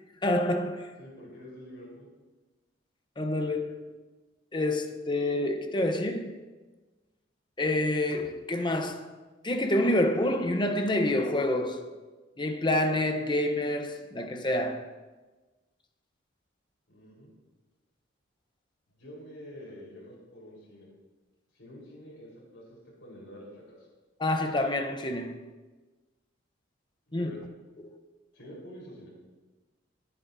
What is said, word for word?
Sí, porque eres de Liverpool. Ándale. Este, ¿qué te iba a decir? Eh, ¿qué más? Tiene que tener un Liverpool y una tienda de videojuegos. Game Planet, Gamers, la que sea. Ujú. Yo me iría más por un cine. Sin un cine, esa plaza está condenada al fracaso. Ah, sí, también un cine. ¿Tú Mm. eres Cinépolis o Cinépolis?